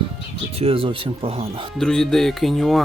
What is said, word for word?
Працює зовсім погано. Друзі, деякий нюанс.